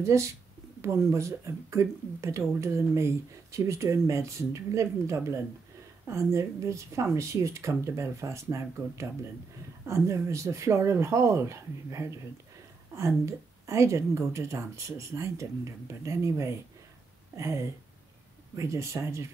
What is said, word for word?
This one was a good bit older than me. She was doing medicine. We lived in Dublin. And there was a family, she used to come to Belfast and I would go to Dublin. And there was the Floral Hall, have you heard of it? And I didn't go to dances, and I didn't, but anyway, uh, we decided